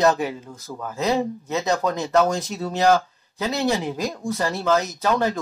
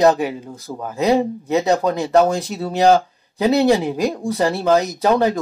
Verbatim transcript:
ရခဲ့တယ်လို့ဆိုပါတယ်ရဲတပ်ဖွဲ့နဲ့တာဝန်ရှိသူများယနေ့ညနေတွင်ဦးစံနီမာ၏ကျောင်းတိုက်